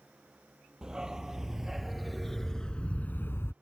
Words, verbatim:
(no speech)